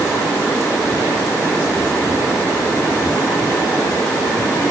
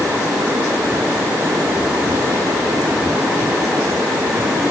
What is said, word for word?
(no speech)